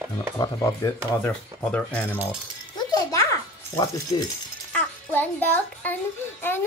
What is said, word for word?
And what about the other other animals? Look at that. What is this? Uh, one dog and and